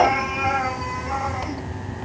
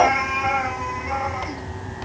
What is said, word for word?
(no speech)